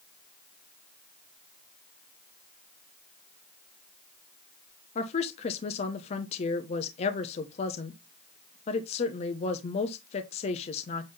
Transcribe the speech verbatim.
Our first Christmas on the frontier was ever so pleasant, but it certainly was most vexatious not